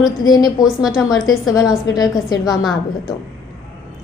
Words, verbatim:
મૃતદેહને પોસ્ટમોર્ટમ અર્થે civil hospital ખસેડવામાં આવ્યો હતો।